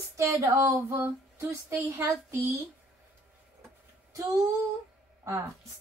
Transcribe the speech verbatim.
instead of uh, to stay healthy, to uh,